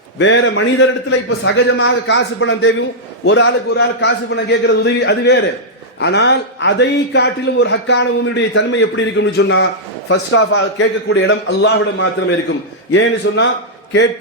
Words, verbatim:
வேற மனிதரிடத்துல இப்ப சகஜமாக காசு பணம் தேவையும், ஒரு ஆளுக்கு ஒரு ஆள் காசு பணம் கேட்கறது உதவி, அது வேற. ஆனால் அதை காட்டிலும் ஒரு ஹக்கான உம்முடைய தன்மை எப்படி இருக்கும்னு சொன்னா, ஃபர்ஸ்ட் ஆஃப் கேட்கக்கூடிய இடம் அல்லாஹ்விடம் மாத்திரமே இருக்கும். ஏன்னு சொன்னா கேட்ப